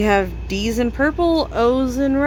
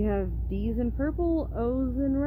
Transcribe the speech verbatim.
We have D's in purple, O's in red.